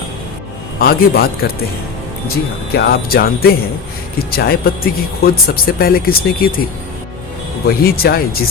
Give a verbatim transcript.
आगे बात करते हैं। जी हाँ, क्या आप जानते हैं कि चाय पत्ती की खोज सबसे पहले किसने की थी? वही चाय जिस